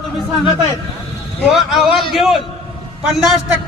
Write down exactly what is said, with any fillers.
तुम्ही सांगत आहेत तो अहवाल घेऊन पन्नास टक्के